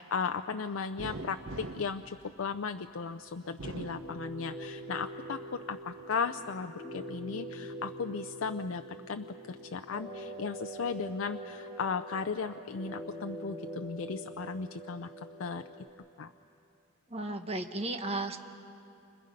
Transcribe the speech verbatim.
eee, apa namanya, praktik yang cukup lama gitu langsung terjun di lapangannya. Nah, aku takut apakah setelah bootcamp ini aku bisa mendapatkan pekerjaan yang sesuai dengan, eee, karir yang ingin aku tempuh gitu, menjadi seorang digital marketer gitu, Kak. Wah, baik ini, eee,